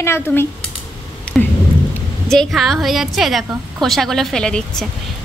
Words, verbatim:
নাও তুমি। যেই খাওয়া হয়ে যাচ্ছে দেখো খোসাগুলো ফেলে দিচ্ছে।